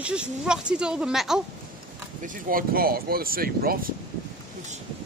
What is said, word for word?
Just rotted all the metal. This is why cars, why the seat rot.